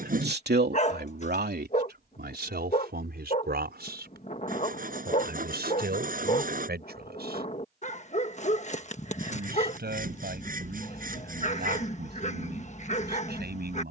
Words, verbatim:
Still I writhed myself from his grasp, for I was still incredulous, and stirred by greed and love within me, was claiming